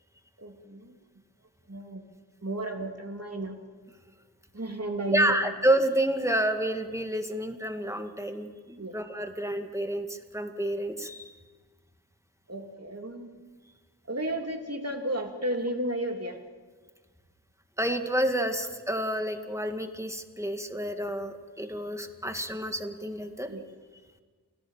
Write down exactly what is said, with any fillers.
No, more about Ramayana. And I know Yeah, those things uh, we'll be listening from long time, from yeah. our grandparents, from parents. Okay. Um, where did Sita go after leaving Ayodhya? Uh, it was a s- uh, like Valmiki's place where uh, it was ashram or something like that. Yeah.